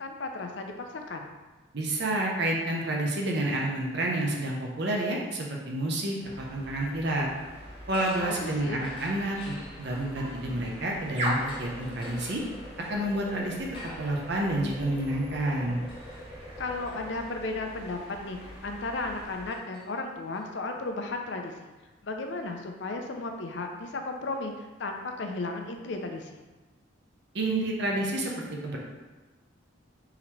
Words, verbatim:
tanpa terasa dipaksakan. Bisa kaitkan tradisi dengan elemen tren yang sedang populer ya, seperti musik atau tantangan viral. Kolaborasi dengan Baik. anak-anak untuk gabungkan ide mereka ke dalam kegiatan tradisi akan membuat tradisi tetap relevan dan juga menyenangkan. Kalau ada perbedaan pendapat nih antara anak-anak dan orang tua soal perubahan tradisi, bagaimana supaya semua pihak bisa kompromi tanpa kehilangan inti tradisi? Inti tradisi seperti keber